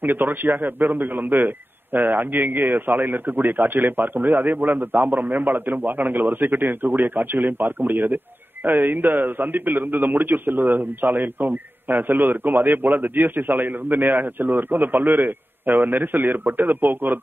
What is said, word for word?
இங்க தொடர்ச்சியாக பேருந்துகள் வந்து அங்கே இங்கே சாலையில் இருக்கக்கூடிய காட்சிகளையும் பார்க்க முடியுது. அதே போல இந்த தாம்பரம் மேம்பாலத்திலும் வாகனங்கள் வரிசை கட்டி இருக்கக்கூடிய காட்சிகளையும் பார்க்க முடிகிறது. இந்த சந்திப்பில் இருந்து இந்த முடிச்சூர் செல்வ சாலைக்கும் செல்வதற்கும் அதே போல இந்த ஜிஎஸ்டி சாலையிலிருந்து நேராக செல்வதற்கும் இந்த பல்வேறு நெரிசல் ஏற்பட்டு இந்த போக்குவரத்து